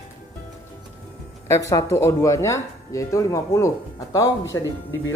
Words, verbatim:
F satu O dua nya yaitu lima puluh, atau bisa dibilang